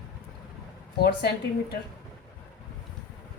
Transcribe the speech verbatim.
four centimetre,